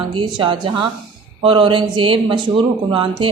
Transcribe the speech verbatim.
जहांगीर, शाहजहां और औरंगज़ेब मशहूर हुक्मरान थे।